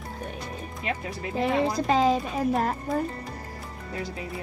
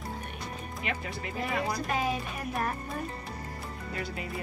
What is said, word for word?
Yep, there's a baby in that one. There's a babe in that one. There's a baby